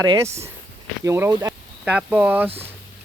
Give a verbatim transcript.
yung Rhode Island, tapos